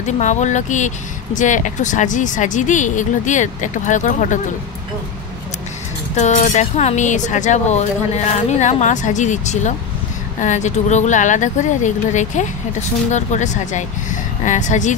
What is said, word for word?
যদি মা বললো কি যে একটু সাজি সাজিয়ে দিই এগুলো দিয়ে একটা ভালো করে ফটো তুল। তো দেখো আমি সাজাবো এখানে, আমি না মা সাজিয়ে দিচ্ছিল যে টুকরোগুলো আলাদা করে আর এগুলো রেখে একটা সুন্দর করে সাজাই সাজিয়ে